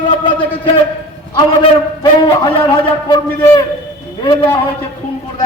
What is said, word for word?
আপনারা দেখেছেন আমাদের বহু হাজার হাজার কর্মীদের মেরে দেওয়া হয়েছে, খুন করে